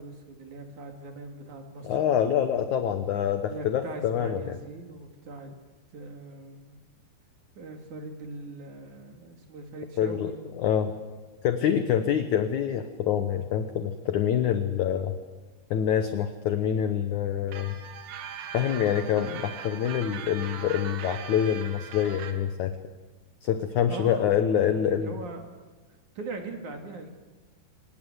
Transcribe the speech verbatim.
الأسود اللي هي بتاعت زمان بتاعت مصر. اه لا لا طبعا، ده ده اللي هي اختلاف بتاع تماما إسماعيل يعني. ياسين وبتاعت آه، آه، فريد ال آه، اسمه إيه؟ فريد شوقي. الراجل- اه كان في كان في كان في احترام يعني، فاهم؟ كانوا محترمين ال- الناس ومحترمين ال- فاهم يعني، كانوا محترمين ال- ال- العقلية المصرية يعني ساعتها. بس ما تفهمش بقى اه الا الا اللي الا هو طلع جيل بعدها.